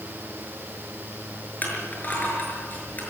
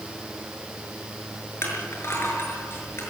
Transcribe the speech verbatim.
(no speech)